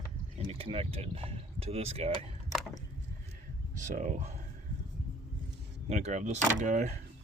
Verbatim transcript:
and you connect it to this guy. So I'm gonna grab this little guy,